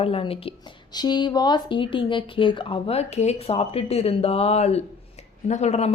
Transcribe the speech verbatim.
அன்னைக்கு she was eating a cake, அவள் cake சாப்பிட்டுட்டு இருந்தாள். என்ன சொல்கிறோம் நம்ம?